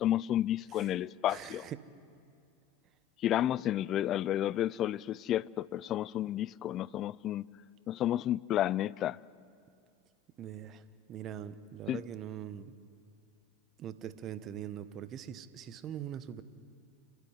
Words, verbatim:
Somos un disco en el espacio. Giramos en el re- alrededor del Sol, eso es cierto, pero somos un disco, no somos un, no somos un planeta. Eh, Mira, la verdad Sí, que no, no te estoy entendiendo. ¿Por qué si, si somos una super...